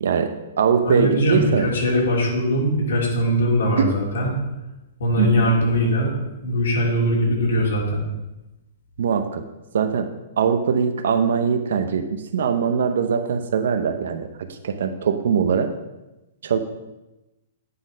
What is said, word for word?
Yani Avrupa'ya Halledeceğim. gittiysen Birkaç yere başvurdum. Birkaç tanıdığım da var zaten. Onların yardımıyla bu iş hallolur gibi duruyor zaten. muhakkak. Zaten Avrupa'da ilk Almanya'yı tercih etmişsin. Almanlar da zaten severler. Yani hakikaten toplum olarak çok